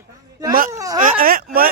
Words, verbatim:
Mày,